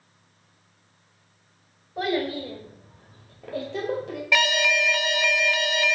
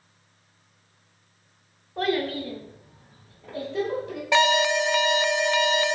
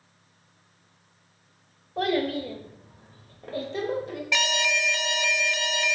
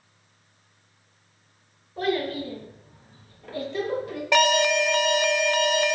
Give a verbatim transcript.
Hola, miren, estamos pre